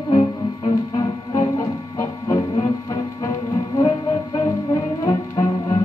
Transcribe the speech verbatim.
(no speech)